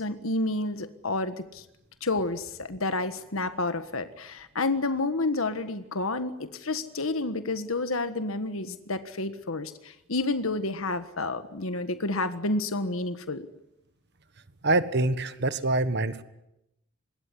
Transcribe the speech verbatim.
on emails or the chores that I snap out of it. And the moment's already gone. It's frustrating because those are the memories that fade first, even though they have, uh, you know, they could have been so meaningful. I think that's why mindful